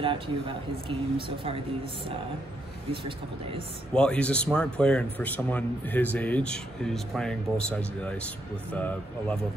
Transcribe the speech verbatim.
out to you about his game so far these uh, these first couple days? Well, he's a smart player, and for someone his age, he's playing both sides of the ice with uh, a level of